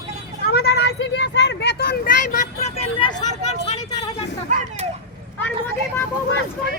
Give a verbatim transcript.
আমাদের আইসিডিএস এর বেতন দেয় মাত্র কেন্দ্রের সরকার সাড়ে চার হাজার টাকা, আর মোদি বাবু মাস করে